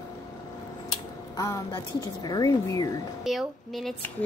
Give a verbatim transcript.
Um, that teacher's very weird. Two minutes